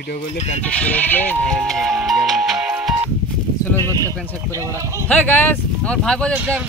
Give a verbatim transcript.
Video করলে pant shirt পরে আসলে ভাইরাল হবে গ্যারান্টি। চলো বড় প্যান্ট শার্ট পরে বড়। হ্যাঁ গাইস আমার ভাই বোনের